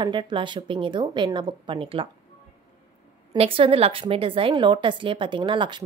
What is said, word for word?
Hundred plus shipping இதுவும் வேணும்னா book பண்ணிக்கலாம். நெக்ஸ்ட் வந்து லக்ஷ்மி டிசைன் லோட்டஸ்லேயே பார்த்தீங்கன்னா லக்ஷ்மி